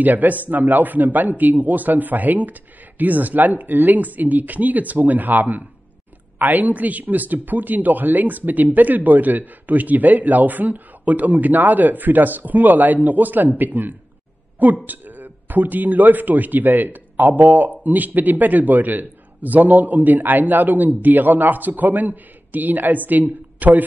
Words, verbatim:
der Westen am laufenden Band gegen Russland verhängt, dieses Land längst in die Knie gezwungen haben. Eigentlich müsste Putin doch längst mit dem Bettelbeutel durch die Welt laufen und um Gnade für das hungerleidende Russland bitten. Gut, Putin läuft durch die Welt, aber nicht mit dem Bettelbeutel, sondern um den Einladungen derer nachzukommen, die ihn als den Teufel